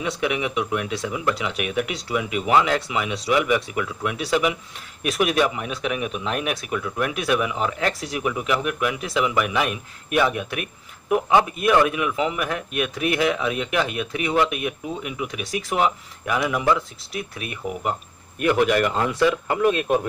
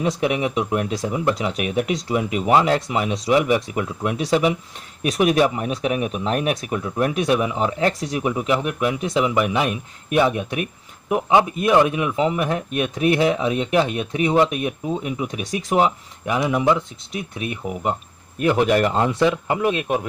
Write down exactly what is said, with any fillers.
Minus करेंगे तो सत्ताईस बचना चाहिए, दैट इज इक्कीस x minus twelve x equal to सत्ताईस। इसको यदि आप माइनस करेंगे तो नाइन एक्स इक्वल टू सत्ताईस और x इज इक्वल टू क्या हो गया सत्ताईस बाई नाइन, ये आ गया थ्री। तो अब ये ओरिजिनल फॉर्म में है, ये थ्री है और ये क्या है, ये थ्री हुआ तो ये टू इंटू थ्री सिक्स हुआ, यानी नंबर सिक्सटी थ्री होगा। ये हो जाएगा आंसर। हम लोग एक और